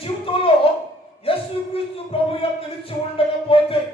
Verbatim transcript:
జీవితంలో యేసుక్రీస్తు ప్రభు యొక్క నిలిచి ఉండకపోతే